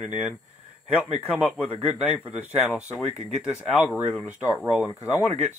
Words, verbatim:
in. Help me come up with a good name for this channel so we can get this algorithm to start rolling, because I want to get